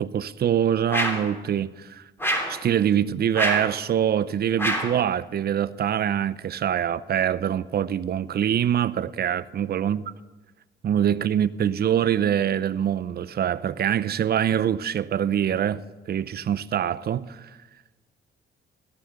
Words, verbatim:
costosa, molti stile di vita diverso, ti devi abituare, ti devi adattare anche, sai, a perdere un po' di buon clima, perché è comunque l'un- uno dei climi peggiori de- del mondo, cioè perché anche se vai in Russia, per dire, che io ci sono stato,